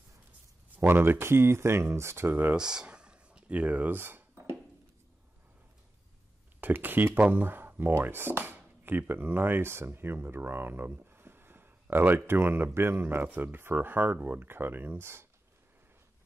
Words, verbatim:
One of the key things to this is to keep them moist. Keep it nice and humid around them. I like doing the bin method for hardwood cuttings